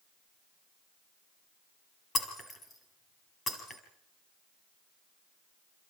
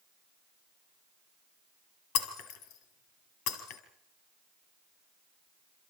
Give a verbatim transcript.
(no speech)